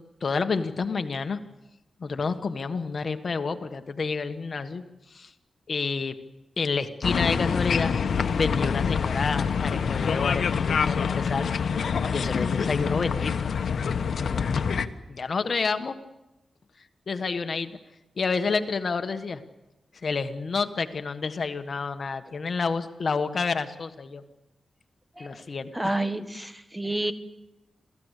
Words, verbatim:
todas las benditas mañanas nosotros nos comíamos una arepa de huevo porque antes de llegar al gimnasio, eh, en la esquina de casualidad vendía una señora arepa de huevo. Yo tu casa. Y ese era el desayuno bendito. Ya nosotros llegamos desayunadita y a veces el entrenador decía, se les nota que no han desayunado nada, tienen la, voz, la boca grasosa. Y yo, lo siento. Ay, sí.